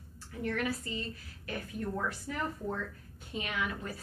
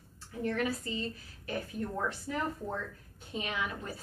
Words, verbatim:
And you're gonna see if your snow fort can withstand